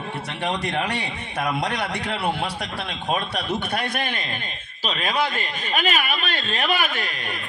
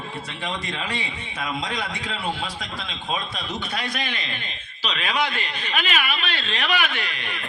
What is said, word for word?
કે ચંદ્રાવતી રાણી તારા મરેલા દીકરાનું મસ્તક તને ખોડતા દુઃખ થાય છે ને તો રહેવા દે, અને આમાંય રહેવા દે.